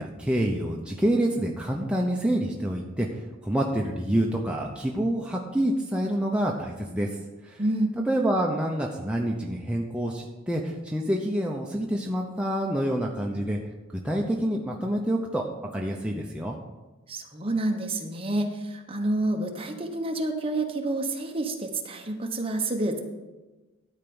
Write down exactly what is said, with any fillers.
や経緯を時系列で簡単に整理しておいて、困っている理由とか希望をはっきり伝えるのが大切です。うん。例えば、何月何日に変更を知って申請期限を過ぎてしまったのような感じで、具体的にまとめておくと分かりやすいですよ。そうなんですね。あの、具体的な状況や希望を整理して伝えるコツはすぐ